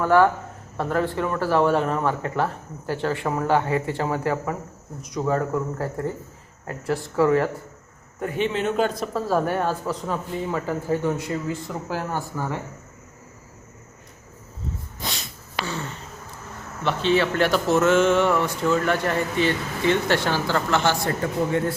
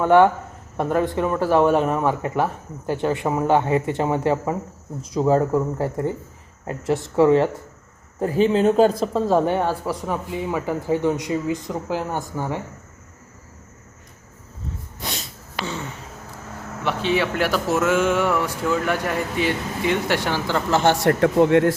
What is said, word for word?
मला पंधरा वीस किलोमीटर जावं लागणार मार्केटला, त्याच्यापेक्षा म्हणलं आहे त्याच्यामध्ये आपण जुगाड करून काहीतरी ॲडजस्ट करूयात. तर ही मेनू कार्डचं पण झालं आहे. आजपासून आपली मटन थाळी दोनशे वीस रुपयानं असणार आहे. बाकी आपले आता पोरं स्टेवडला जे आहेत ते येतील, त्याच्यानंतर आपला हा सेटअप वगैरे